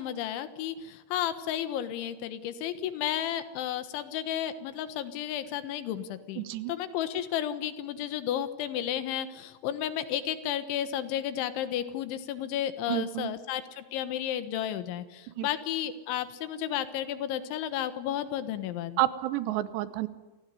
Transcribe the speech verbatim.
समझ आया कि हाँ, आप सही बोल रही हैं एक तरीके से कि मैं अ, सब जगह मतलब सब जगह एक साथ नहीं घूम सकती। जी। तो मैं कोशिश करूँगी कि मुझे जो दो हफ़्ते मिले हैं, उनमें मैं एक-एक करके सब जगह जाकर देखूँ जिससे मुझे अ, स बिल्कुल। सारी छुट्टियाँ मेरी एन्जॉय हो जाएँ। जी। बाकी आपसे मुझे बात करके बहुत अच्छा लगा। आपको बहुत-बहुत धन्यवाद। आपका भी बहुत-बहुत धन्य